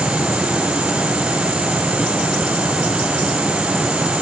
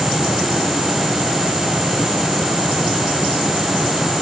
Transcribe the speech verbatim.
(no speech)